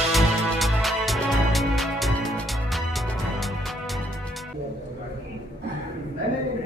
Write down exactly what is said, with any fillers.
(no speech)